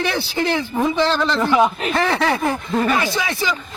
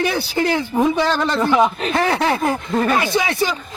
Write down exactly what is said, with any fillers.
Serious ভুল করে ফেলাছি। হ্যাঁ হ্যাঁ আইসো আইসো